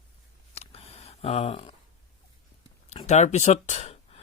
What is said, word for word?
তাৰপিছত